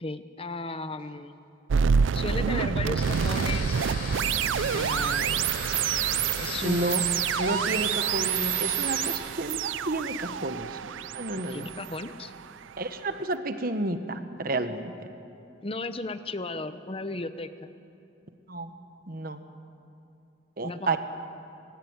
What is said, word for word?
Sí, am, suele tener varios cajones, ah, es No, un no tiene cajones. Es una cosa que no tiene cajones. No, no, no, ¿no tiene no. cajones? Es una cosa pequeñita, realmente. No es un archivador, una biblioteca, No, no. una, Eh, pa- hay-